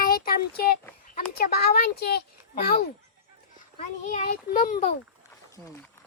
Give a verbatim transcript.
आहेत आमचे आमच्या भावांचे भाऊ आणि हे आहेत मम भाऊ.